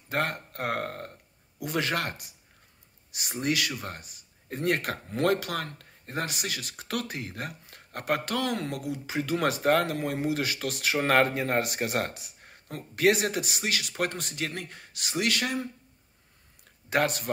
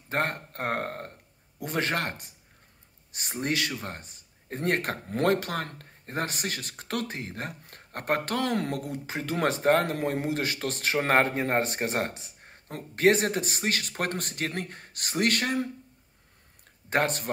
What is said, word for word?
да, э, уважать, слышу вас. Это не как мой план, это надо слышать, кто ты, да? А потом могу придумать, да, на мой мудрость, что, что надо, не надо сказать. Ну, без этого слышать, поэтому сидеть мы слышим, дать